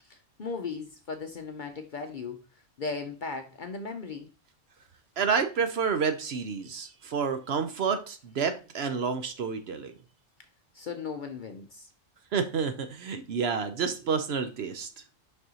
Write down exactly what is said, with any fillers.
Movies for the cinematic value, their impact, and the memory. And I prefer web series for comfort, depth, and long storytelling. So no one wins. Yeah, just personal taste.